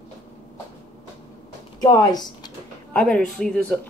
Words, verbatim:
Guys, I better sleeve this up.